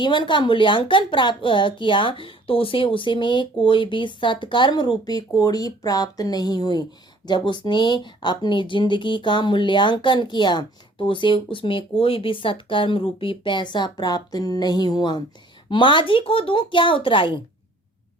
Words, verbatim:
जीवन का मूल्यांकन प्राप्त किया तो उसे उसे में कोई भी सत्कर्म रूपी कौड़ी प्राप्त नहीं हुई। जब उसने अपनी जिंदगी का मूल्यांकन किया तो उसे उसमें कोई भी सत्कर्म रूपी पैसा प्राप्त नहीं हुआ। माँ जी को दूं क्या उतराई,